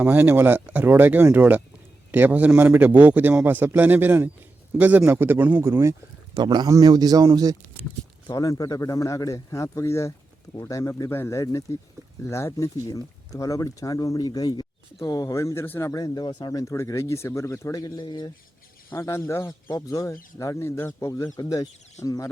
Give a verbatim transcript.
આમાં હે ને ઓલા રોડા કહેવાય ને રોડા તે પાસે ને મારા બેટા બહુ વખત એમાં પાસે સપ્લાય નહીં પહેર્યા ને ગજબ નાખું તે પણ શું કરવું એ તો આપણે આમે સુધી જવાનું છે તો હાલે ને ફટાફટ હમણાં આગળ હાથ પગી જાય તો ટાઈમ આપણી પાસે લાઇટ નથી લાઇટ નથી એમ તો હાલ આપણી છાંટવા મળી ગઈ તો હવે મિત્રો છે ને આપણે દવા છાંટવાની થોડીક રહી ગઈ છે બરાબર થોડીક એટલે આઠ આઠ દસ પપ જોવે લાડની દસ પપ જોવે કદાચ અને મારે